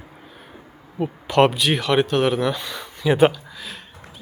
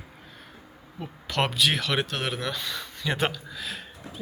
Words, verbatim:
bu P U B G haritalarına ya da